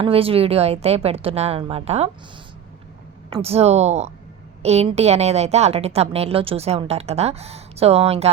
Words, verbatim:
Non veg video అయితే పెడుతున్నాను అనమాట. సో ఏంటి అనేది అయితే ఆల్రెడీ థంబ్నెయిల్లో చూసే ఉంటారు కదా. సో ఇంకా